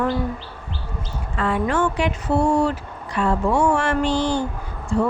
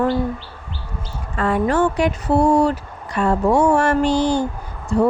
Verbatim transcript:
আর no cat food খাবো আমি।